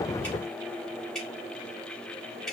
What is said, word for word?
(no speech)